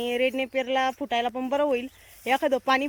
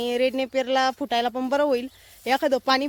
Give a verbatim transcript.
Red नेपियरला फुटायला पण बरं होईल. एखादं पाणी